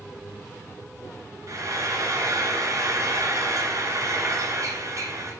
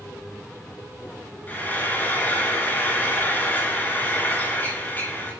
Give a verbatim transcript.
(no speech)